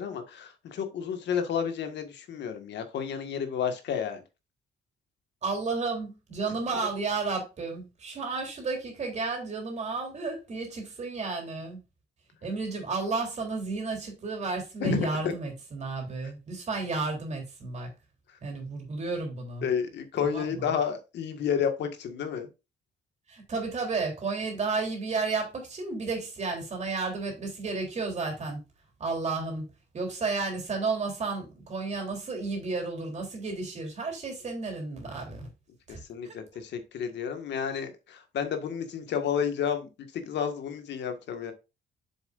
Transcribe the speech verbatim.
ama çok uzun süreli kalabileceğimi de düşünmüyorum ya. Konya'nın yeri bir başka yani. Allah'ım canımı al ya Rabbim. Şu an şu dakika gel canımı al diye çıksın yani. Emre'cim Allah sana zihin açıklığı versin ve yardım etsin abi. Lütfen yardım etsin bak. Yani vurguluyorum bunu. E, Konya'yı tamam daha iyi bir yer yapmak için değil mi? Tabii tabii. Konya'yı daha iyi bir yer yapmak için bilakis yani sana yardım etmesi gerekiyor zaten Allah'ın. Yoksa yani sen olmasan Konya nasıl iyi bir yer olur, nasıl gelişir? Her şey senin elinde abi. Kesinlikle teşekkür ediyorum. Yani ben de bunun için çabalayacağım. Yüksek lisansı bunun için yapacağım ya.